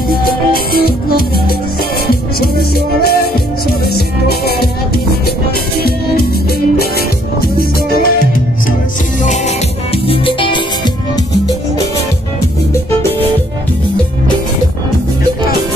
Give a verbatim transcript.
Suave, suave, suavecito.